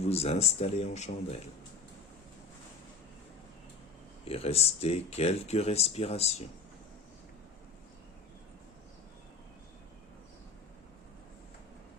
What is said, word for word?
vous installer en chandelle et restez quelques respirations.